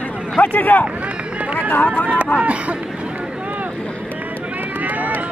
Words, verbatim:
快进去！大家打好，打好。